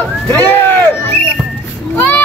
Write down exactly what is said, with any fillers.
three